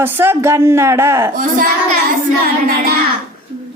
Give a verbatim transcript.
ಹೊಸಗನ್ನಡ.